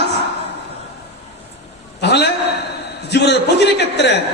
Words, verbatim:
তাহলে জীবনের প্রতিটি ক্ষেত্রে